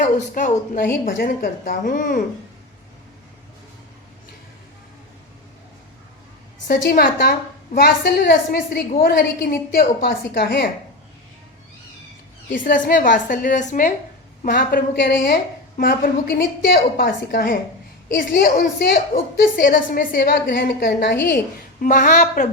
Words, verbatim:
उसका उतना ही भजन करता हूँ। सची माता वात्सल्य रस में श्री गौर हरि की नित्य उपासिका है। किस रस में? वात्सल्य रस में महाप्रभु कह रहे हैं महाप्रभु की नित्य उपासिका है, इसलिए उनसे उक्त से रस में सेवा ग्रहण करना ही महाप्रभु